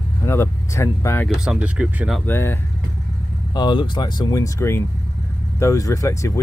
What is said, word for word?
Another tent bag of some description up there. Oh, it looks like some windscreen, those reflective